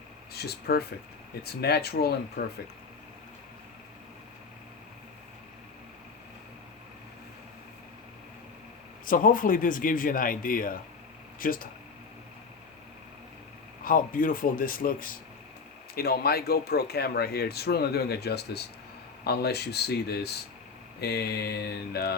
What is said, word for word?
It's just perfect. It's natural and perfect. So hopefully this gives you an idea just how beautiful this looks. You know, my GoPro camera here, it's really not doing it justice unless you see this in uh,